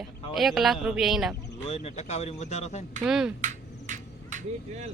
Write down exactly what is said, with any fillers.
એક લાખ રૂપિયા ઇનામ. લોહીને ટકાવારીમાં વધારો થાય ને. હમ